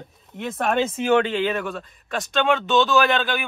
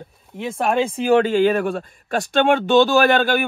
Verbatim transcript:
ये सारे सीओडी है। ये देखो सर, कस्टमर दो दो हजार का भी